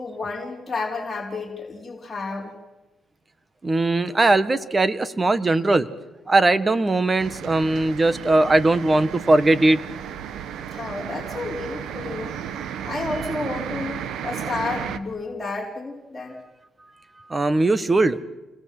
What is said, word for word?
One travel habit you have. Mm, I always carry a small journal. I write down moments. Um, just uh, I don't want to forget it. Oh, that's so beautiful. I also want to uh, start doing that too then. Um, you should.